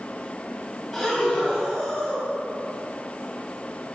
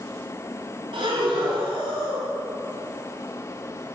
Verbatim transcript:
(no speech)